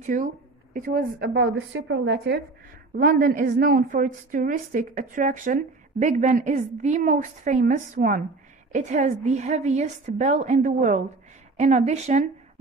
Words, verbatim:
two, it was about the superlative. London is known for its touristic attraction. Big Ben is the most famous one. It has the heaviest bell in the world. In addition,